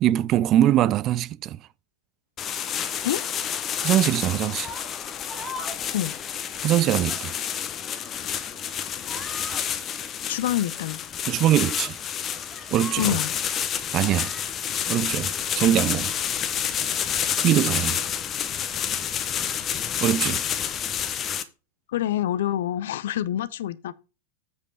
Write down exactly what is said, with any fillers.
이 보통 건물마다 화장실 있잖아. 응? 화장실 있잖아, 화장실. 응. 화장실 안에 있고. 주방에도 있다는 거. 주방에도 있지. 어렵지, 뭐. 아니야. 어렵지 않아. 전기 안 먹어. 크기도 다양해. 어렵지? 그래, 어려워. 그래서 못 맞추고 있다.